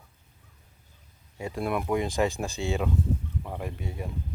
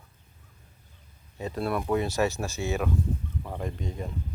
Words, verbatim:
Ito naman po yung size na zero, mga kaibigan.